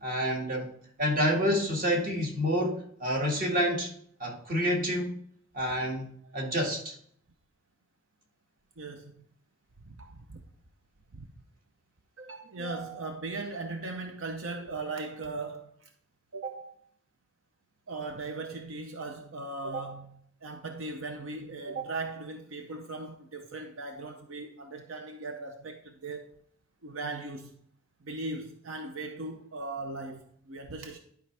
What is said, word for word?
and um, a diverse society is more uh, resilient, uh, creative, and uh, just. Yes. Yes, uh, beyond entertainment culture, uh, like uh, uh, diversities as uh, empathy. When we interact with people from different backgrounds, we understanding and respect their values, beliefs, and way to uh, life. We understand.